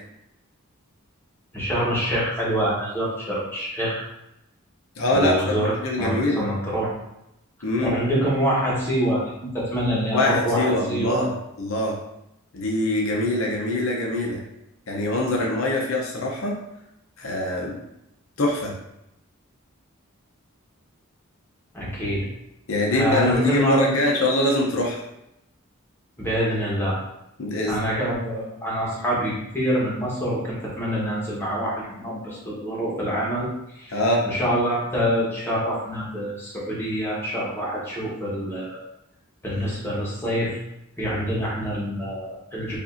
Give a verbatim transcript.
من شرم الشيخ حلوة، أنا زرت شرم الشيخ. اه لا شرم الشيخ جميلة. مطروح. وعندكم واحد سيوة، كنت أتمنى إني واحد أروح واحد سيوة، سيوة. الله الله. دي جميلة جميلة جميلة. يعني منظر المية فيها الصراحة آه، تحفة. أكيد. يعني دي انت آه لما تيجي مثل المرة ما الجاية ان شاء الله لازم تروح. بإذن الله. بإذن أنا كنت أنا أصحابي كثير من مصر، وكنت أتمنى إن أنزل مع واحد منهم، بس ظروف العمل. إن اه. شاء الله أنت تشرفنا بالسعودية، إن شاء الله حتشوف ال- بالنسبة للصيف في عندنا إحنا ال- الجبال